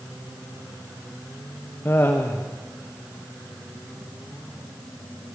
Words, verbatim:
Ah.